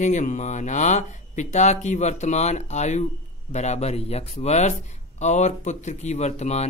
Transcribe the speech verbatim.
माना पिता की वर्तमान आयु बराबर यक्स वर्ष और पुत्र की वर्तमान